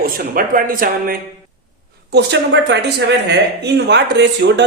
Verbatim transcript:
Question number twenty seven में। Question number twenty seven है, in what ratio